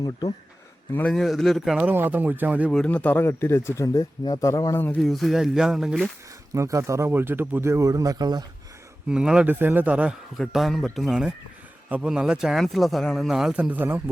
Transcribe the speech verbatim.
കിട്ടും. നിങ്ങളിനി ഇതിലൊരു കിണർ മാത്രം കുഴിച്ചാൽ മതി. വീടിൻ്റെ തറ കെട്ടി വെച്ചിട്ടുണ്ട്. ഇനി ആ തറ വേണം നിങ്ങൾക്ക് യൂസ് ചെയ്യാൻ. ഇല്ലയെന്നുണ്ടെങ്കിൽ നിങ്ങൾക്ക് ആ തറ പൊളിച്ചിട്ട് പുതിയ വീടുണ്ടാക്കാനുള്ള നിങ്ങളുടെ ഡിസൈനിൽ തറ കെട്ടാനും പറ്റുന്നതാണ്. അപ്പോൾ നല്ല ചാൻസ് ഉള്ള സ്ഥലമാണ്. നാല് സെൻറ്റ് സ്ഥലം.